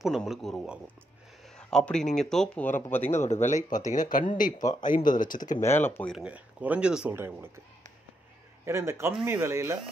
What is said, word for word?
தோப்பு நம்மளுக்கு உருவாகும். அப்படி நீங்கள் தோப்பு வரப்போ பார்த்திங்கன்னா அதோட விலை பார்த்திங்கன்னா கண்டிப்பாக ஐம்பது லட்சத்துக்கு மேலே போயிருங்க, குறைஞ்சது சொல்கிறேன் உங்களுக்கு. ஏன்னா இந்த கம்மி விலையில்